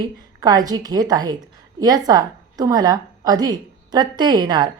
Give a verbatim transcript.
काळजी घेत आहेत याचा तुम्हाला अधिक प्रत्यय येणार.